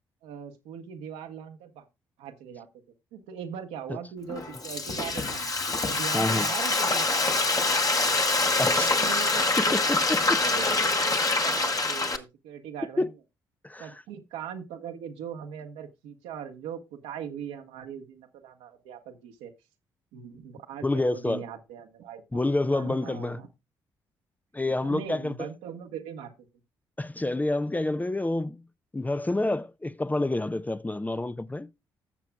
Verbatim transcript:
अ, school की दीवार लांघकर बाहर चले जाते थे। तो एक बार क्या हुआ अच्छा। कि जो सिक्योरिटी गार्ड होता है ना, वो हाँ, दीवार के हाँ। बाहर ही खड़ा रहता है। तो हम लोगों ने क्या किया कि हम लोगों ने जो ये सिक्योरिटी गार्ड वाले हैं, सबकी कान पकड़ के जो हमें अंदर खींचा, और जो कुटाई हुई है हमारी उस दिन प्रधानाध्यापक जी से, वो आज भूल गए उसके भी बाद याद है हमें भाई भूल गए उसके बाद साहब। बंक करना। हाँ। नहीं, हम लोग क्या नहीं, करते। बंक तो हम लोग फिर भी मारते थे। चलिए, हम क्या करते थे, वो घर से ना एक कपड़ा लेके जाते थे, अपना नॉर्मल कपड़े।